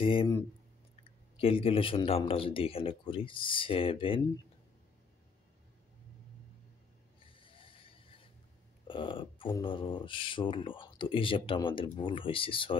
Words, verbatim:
Same ক্যালকুলেশনটা আমরা যদি এখানে করি সেভেন পনেরো ষোলো, তো এই হিসাবটা আমাদের ভুল হয়েছে।